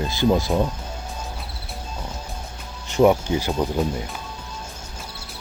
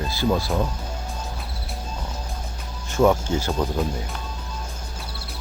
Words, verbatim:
심어서 수확기에 접어들었네요.